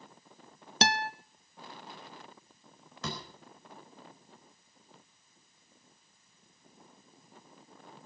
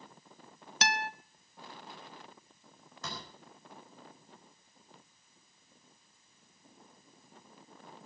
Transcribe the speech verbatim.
(no speech)